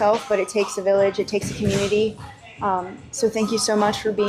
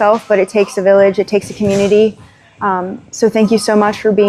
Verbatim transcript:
But it takes a village, it takes a community. Um, so thank you so much for being